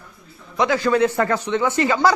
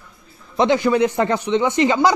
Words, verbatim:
Fate uscire vedere sta cazzo di classifica. Ma